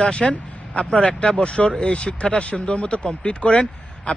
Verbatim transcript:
আসেন, আপনার একটা বছর এই শিক্ষাটা সুন্দর মতো কমপ্লিট করেন।